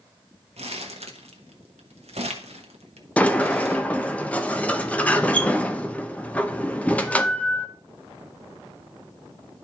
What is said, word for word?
(no speech)